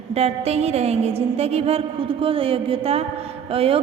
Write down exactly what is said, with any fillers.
डरते ही रहेंगे। जिंदगी भर खुद को योग्यता अयोग्य